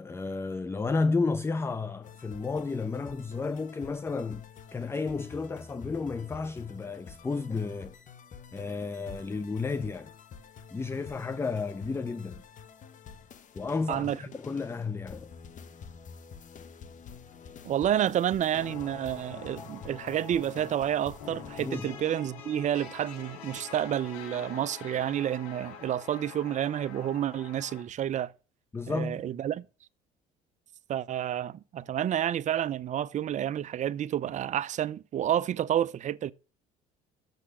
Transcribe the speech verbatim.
أه لو انا اديهم نصيحه في الماضي لما انا كنت صغير، ممكن مثلا كان اي مشكله تحصل بينهم ما ينفعش تبقى اكسبوزد أه للولاد يعني. دي شايفها حاجه جديده جدا وانصح عنك كل اهل يعني. والله انا اتمنى يعني ان الحاجات دي يبقى فيها توعيه اكتر. حته البيرنتس دي هي اللي بتحدد مستقبل مصر يعني، لان الاطفال دي في يوم من الايام هيبقوا هم الناس اللي شايله بالظبط البلد. فاتمنى يعني فعلا ان هو في يوم من الايام الحاجات دي تبقى احسن، واه في تطور في الحته